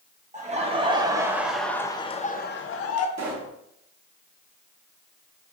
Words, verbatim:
(no speech)